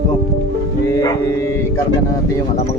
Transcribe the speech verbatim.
So, eh, karga na natin yung alamang